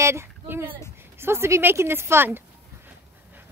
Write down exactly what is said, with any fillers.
You're supposed to be making this fun.